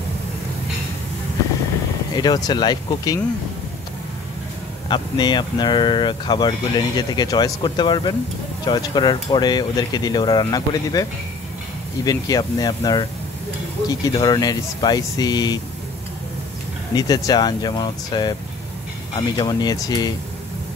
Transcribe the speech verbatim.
এটা হচ্ছে live cooking, আপনি আপনার খাবারগুলো নিজে থেকে চয়েস করতে পারবেন। চয়েস করার পরে ওদেরকে দিলে ওরা রান্না করে দিবে। ইভেন কি আপনি আপনার কি কি ধরনের স্পাইসি নিতে চান, যেমন হচ্ছে আমি যেমন নিয়েছি